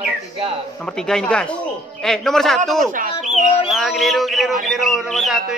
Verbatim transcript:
Nomor tiga ini guys. Eh nomor satu. Ah keliru keliru keliru nomor satu.